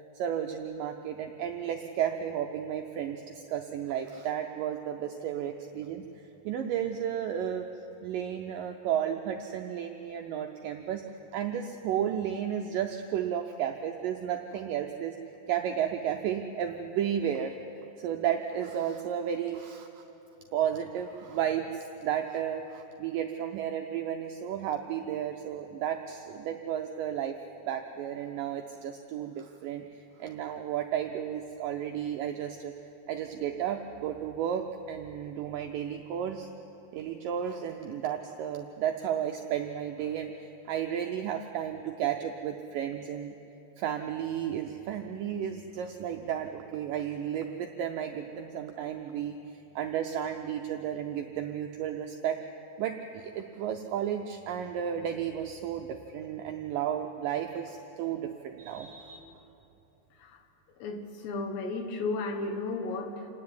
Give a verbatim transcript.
Sarojini Market and endless cafe hopping, my friends discussing life. That was the best ever experience. You know, there is a uh, lane uh, called Hudson Lane near North Campus, and this whole lane is just full of cafes. There's nothing else. There's cafe, cafe, cafe everywhere. So that is also a very positive vibes that uh, we get from here. Everyone is so happy there. So that's that was the life back there, and now it's just too different. And now what I do is already I just I just get up, go to work, and do my daily chores, daily chores, and that's the that's how I spend my day. And I really have time to catch up with friends and family is family is just like that. Okay, I live with them, I give them some time, we understand each other and give them mutual respect. But it was college, and uh, Delhi was so different, and now life is so different now. It's uh, very true, and you know what?